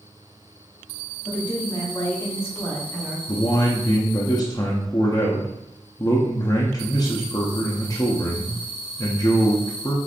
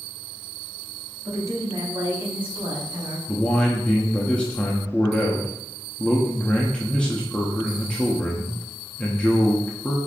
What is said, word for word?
But the duty man lay in his blood at our feet. The wine being by this time poured out, Lowton drank to Missus Parker and the children, and Joe